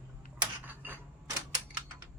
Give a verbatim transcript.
(no speech)